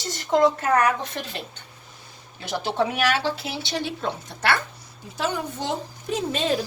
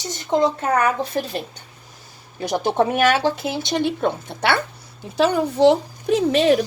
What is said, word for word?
Antes de colocar a água fervendo. Eu já tô com a minha água quente ali pronta, tá? Então, eu vou primeiro